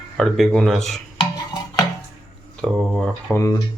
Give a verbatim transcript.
আর বেগুন আছে। তো এখন